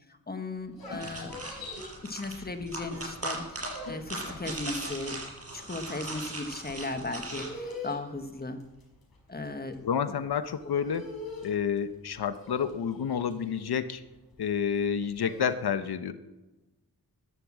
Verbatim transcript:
Onun e, içine sürebileceğimiz işte e, fıstık ezmesi, çikolata ezmesi gibi şeyler belki daha hızlı. E, O zaman sen daha çok böyle e, şartlara uygun olabilecek e, yiyecekler tercih ediyorsun.